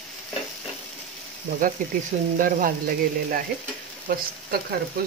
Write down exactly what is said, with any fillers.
बघा किती सुंदर भाजलं गेलेलं आहे, मस्त खरपूस